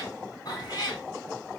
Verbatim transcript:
(no speech)